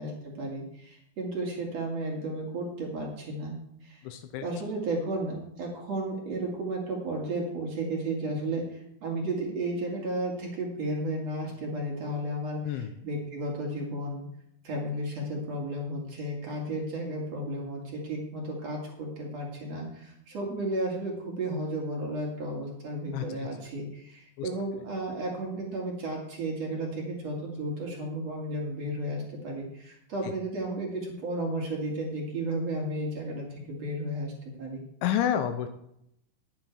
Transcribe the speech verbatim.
আসতে পারি। কিন্তু সেটা আমি একদমই করতে পারছি না। বুঝতে পেরেছি। আসলে দেখুন, এখন এরকম একটা পর্যায়ে পৌঁছে গেছি যে আসলে আমি যদি এই জায়গাটা থেকে বের হয়ে না আসতে পারি, তাহলে আমার হুম, ব্যক্তিগত জীবন, ফ্যামিলির সাথে প্রবলেম হচ্ছে, কাজের জায়গায় প্রবলেম হচ্ছে, ঠিকমতো কাজ করতে পারছি না। সব মিলিয়ে আসলে খুবই হযবরল একটা অবস্থার ভিতরে আচ্ছা, আচ্ছা। আছি। বুঝতে এবং আ পেরেছি। এখন কিন্তু আমি চাচ্ছি এই জায়গাটা থেকে যত দ্রুত সম্ভব আমি যেন বের হয়ে আসতে পারি। তো জি। আপনি যদি আমাকে কিছু পরামর্শ দিতেন যে কিভাবে আমি এই জায়গাটা থেকে বের হয়ে আসতে পারি? হ্যাঁ, অবশ্যই।